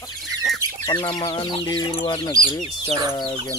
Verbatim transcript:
penamaan di luar negeri secara gen